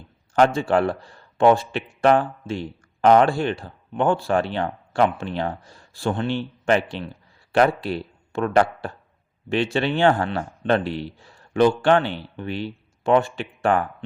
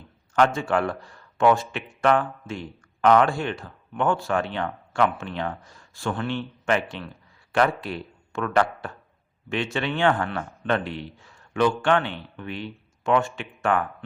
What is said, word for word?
ਅੱਜ ਕੱਲ੍ਹ ਪੌਸ਼ਟਿਕਤਾ ਦੀ ਆੜ ਹੇਠ ਬਹੁਤ ਸਾਰੀਆਂ ਕੰਪਨੀਆਂ ਸੋਹਣੀ ਪੈਕਿੰਗ ਕਰਕੇ ਪ੍ਰੋਡਕਟ ਵੇਚ ਰਹੀਆਂ ਹਨ। ਡੰਡੀ ਲੋਕਾਂ ਨੇ ਵੀ ਪੌਸ਼ਟਿਕਤਾ